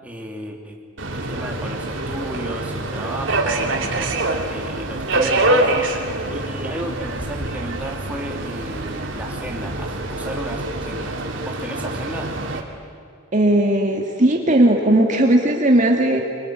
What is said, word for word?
eh, el tema de con los estudios, el trabajo. Próxima estación, eh, Los Leones. Y, y algo que empecé a implementar fue eh, la agenda, usar una agenda. ¿Vos tenés agenda? Eh, sí, pero como que a veces se me hace